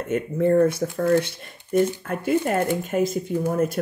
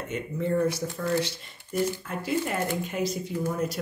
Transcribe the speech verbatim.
It mirrors the first. I do that in case if you wanted to